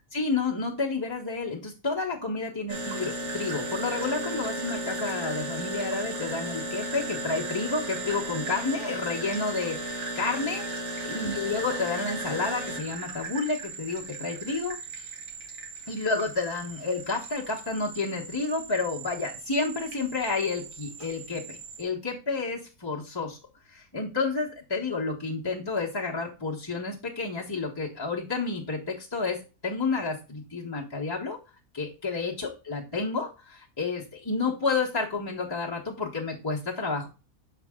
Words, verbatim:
Sí, no no te liberas de él. Entonces, toda la comida tiene tigro trigo. Por lo regular, cuando vas a una casa de familia árabe, te dan el kefe, que trae trigo, que es trigo con carne, relleno de carne, y luego te dan la ensalada que se llama tabule, que te digo que trae trigo, y luego te dan el kafta. El kafta no tiene trigo, pero vaya, siempre, siempre hay el, ki- el kepe. El kepe es forzoso. Entonces, te digo, lo que intento es agarrar porciones pequeñas y lo que ahorita mi pretexto es, tengo una gastritis marca diablo, que, que de hecho la tengo, este, y no puedo estar comiendo a cada rato porque me cuesta trabajo.